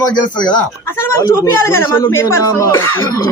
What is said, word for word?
గెలుస్తుంది కదా అసలు చూపియాలి కదా